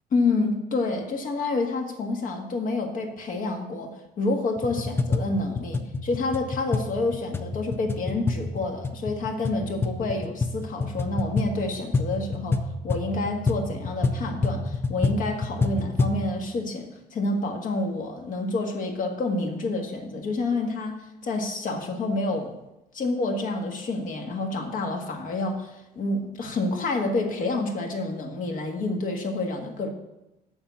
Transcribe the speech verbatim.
嗯，对，就相当于他从小都没有被培养过如何做选择的能力，所以他的他的所有选择都是被别人指过的，所以他根本就不会有思考说，那我面对选择的时候，我应该做怎样的判断，我应该考虑哪方面的事情，才能保证我能做出一个更明智的选择。就相当于他在小时候没有经过这样的训练，然后长大了反而要嗯很快的被培养出来这种能力来应对社会上的各